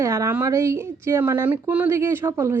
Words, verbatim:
আর আমার এই যে মানে আমি কোনো দিকেই সফল